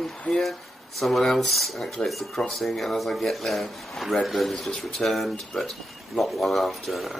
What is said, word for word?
Here, someone else activates the crossing, and as I get there, Redmond is just returned, but not long after,